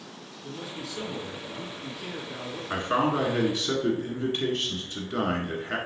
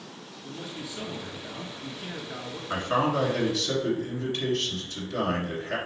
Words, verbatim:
I found I had accepted invitations to dine at